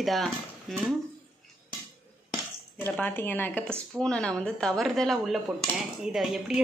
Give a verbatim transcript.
இதா ம் இதில் பார்த்தீங்கன்னாக்க இப்போ ஸ்பூனை நான் வந்து தவறுதலாக உள்ளே போட்டேன். இதை எப்படி